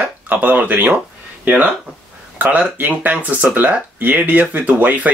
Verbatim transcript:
அப்பதான் உங்களுக்கு தெரியும். ஏன்னா கலர் இங்க் டேங்க் சிஸ்டத்துல ஏடிஎஃப் வித் வைஃபை